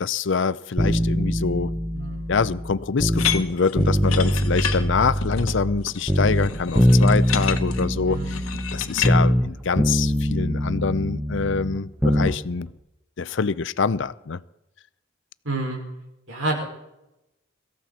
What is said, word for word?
dass da vielleicht irgendwie so ja, so 'n Kompromiss gefunden wird und dass man dann vielleicht danach langsam sich steigern kann auf zwei Tage oder so. Das ist ja in ganz vielen anderen, ähm, Bereichen der völlige Standard, ne? Mhm. Ja, da